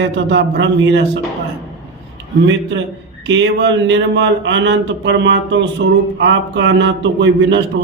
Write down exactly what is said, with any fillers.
तथा भ्रम ही रह सकता है। मित्र, केवल निर्मल अनंत परमात्मा स्वरूप आपका न तो कोई विनष्ट